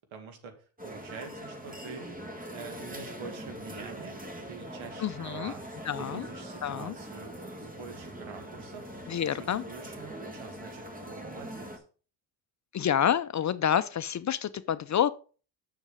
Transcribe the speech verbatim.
Потому что получается, что ты, э, уделяешь больше внимания, чаще Мгм. фраз, Да, видишь да, ситуацию с больших ракурсов верно. и очень улучшенно. Значит, молодец. Я? Вот да, спасибо, что ты подвёл.